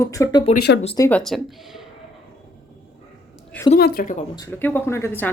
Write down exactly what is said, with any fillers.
খুব ছোট্ট পরিসর, বুঝতেই পারছেন। শুধুমাত্র একটা কমন ছিল, কেউ কখনো এটাতে চান